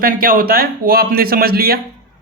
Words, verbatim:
Pen क्या होता है वो आपने समझ लिया।